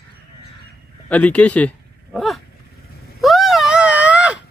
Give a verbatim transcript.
Alikeshi. Ah.